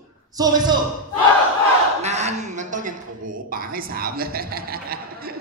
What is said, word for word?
สู้ไม่สู้นั่นมันต้องยังโอ้โหป๋าให้สามเลย